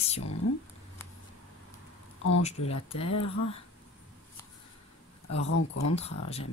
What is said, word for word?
Ange de la terre, rencontre, j'aime